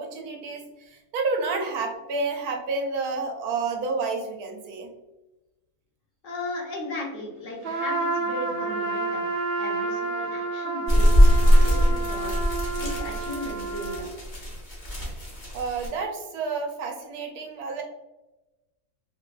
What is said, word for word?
opportunities that would not happen happen uh, otherwise, we can say. Uh, exactly. Like habits build the momentum. Every small action builds confidence or big achievements build up. Uh, that's uh, fascinating. Uh, like,